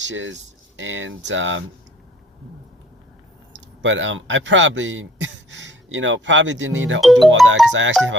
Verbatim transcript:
and um, but um, I probably, you know, probably didn't need to do all that because I actually have a